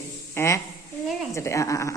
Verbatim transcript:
ഏ ആ ആ